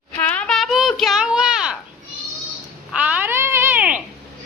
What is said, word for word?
हाँ बाबू, क्या हुआ? आ रहे हैं।